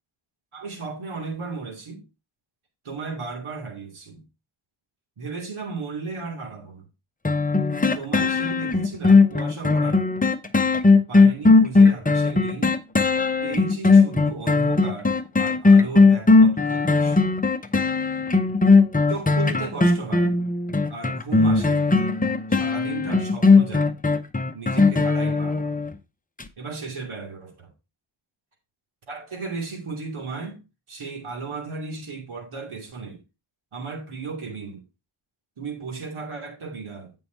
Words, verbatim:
আমি স্বপ্নে অনেকবার মরেছি, তোমায় বারবার হারিয়েছি। ভেবেছিলাম মরলে আর হারাবো না। তোমায় সেই দেখেছিলাম কুয়াশা ভরা রাতে। পাইনি খুঁজে আকাশে নীল, পেয়েছি শুধু অন্ধকার আর আলোর এক অদ্ভুত দৃশ্য। চোখ খুলতে কষ্ট হয় আর ঘুম আসে না। সারাদিনটা স্বপ্ন যায়, নিজেকে হারাই বারবার। এবার শেষের প্যারাগ্রাফটা। তার থেকে বেশি খুঁজি তোমায় সেই আলো আঁধারি সেই পর্দার পেছনে, আমার প্রিয় কেবিন। তুমি বসে থাকা একটা বিড়াল,